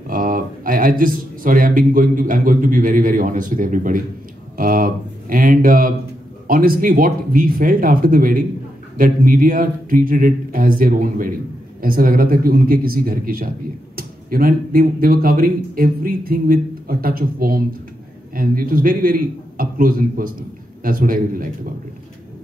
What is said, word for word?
Uh, I, I just sorry, I'm being going to I'm going to be very very honest with everybody. Uh, and uh, honestly, what we felt after the wedding, that media treated it as their own wedding. ऐसा लग रहा था कि उनके किसी घर की शादी है. You know, and they they were covering everything with a touch of warmth, and it was very very up close and personal. That's what I really liked about it.